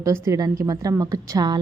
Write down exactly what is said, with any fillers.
photos తీయడానికి మాత్రం మాకు చాలా